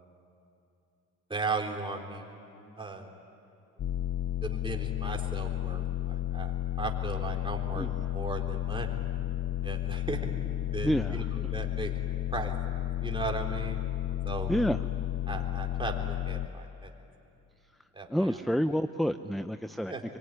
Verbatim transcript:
value on me, uh, diminish my self-worth. Like, I, I feel like I'm worth more than money. And then, Yeah. you know, that makes me priceless. You know what I mean? So Yeah. I, I try to look at it like that. That No, way. it's very well put. And I- like I said, I think